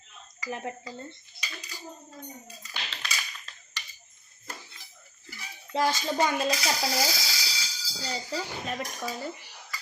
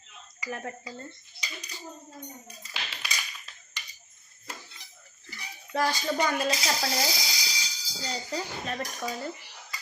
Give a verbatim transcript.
ఇలా పెట్టాలి. లాస్ట్లో బాగుందో చెప్పండి. అయితే ఇలా పెట్టుకోవాలి.